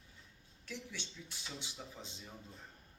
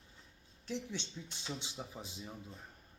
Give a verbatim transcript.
O que, que o Espírito Santo está fazendo